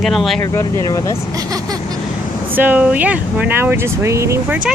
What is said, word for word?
Gonna let her go to dinner with us. So yeah, we're now we're just waiting for China.